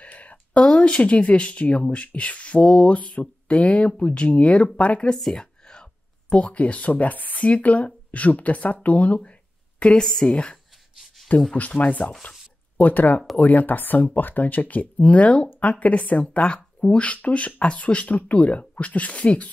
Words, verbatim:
Antes de investirmos esforço, tempo e dinheiro para crescer, porque sob a sigla Júpiter-Saturno, crescer tem um custo mais alto. Outra orientação importante aqui, não acrescentar custos à sua estrutura, custos fixos.